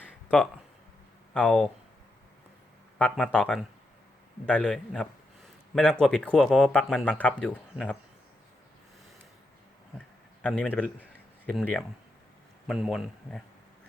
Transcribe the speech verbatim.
ก็เอาปลั๊กมาต่อกันได้เลยนะครับไม่ต้องกลัวผิดขั้วเพราะว่าปลั๊กมันบังคับอยู่นะครับอันนี้มันจะเป็นเหลี่ยมๆมันมนนะ